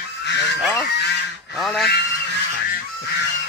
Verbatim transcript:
Đó, đó đây.